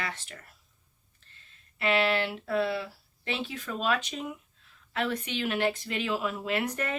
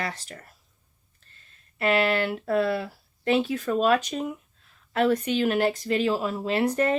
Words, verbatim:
faster. And uh, thank you for watching. I will see you in the next video on Wednesday.